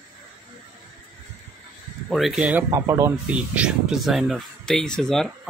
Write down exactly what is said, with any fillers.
और एक आएगा पापा डॉन पीच डिजाइनर तेईस हजार